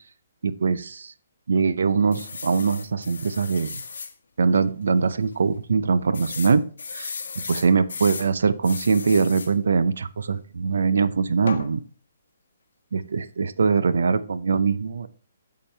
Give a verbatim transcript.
y pues llegué a unos, a unos de estas empresas de, que andan, de andas en coaching transformacional, y pues ahí me pude hacer consciente y darme cuenta de muchas cosas que no me venían funcionando, ¿no? Este- este- Esto de renegar conmigo mismo